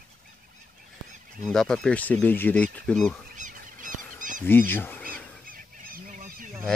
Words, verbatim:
Não dá para perceber direito pelo vídeo.